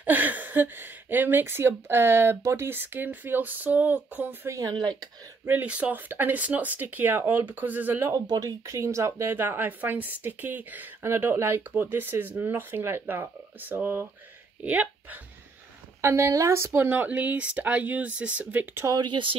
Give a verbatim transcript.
It makes your uh, body skin feel so comfy and like really soft, and it's not sticky at all, because there's a lot of body creams out there that I find sticky and I don't like, but this is nothing like that. So yep. And then last but not least, I use this Victoria's